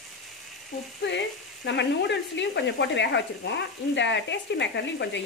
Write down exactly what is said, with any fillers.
உப்பு நம்ம நூடுல்ஸ்லயும் கொஞ்சம் போட்டு வேக வச்சிருக்கோம். இந்த டேஸ்டி மேக்கர்லயும் கொஞ்சம்